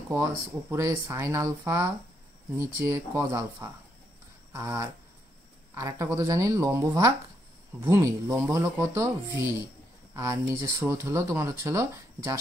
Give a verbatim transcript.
Cause উপরে sine alpha নিচে cos alpha. আর আরেকটা কত জানি লম্ব ভাগ ভূমি, লম্ব হলো কত ভি আর নিচে স্রোত হলো তোমার হচ্ছে যার